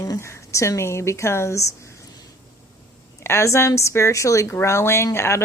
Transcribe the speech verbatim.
to me, because as I'm spiritually growing out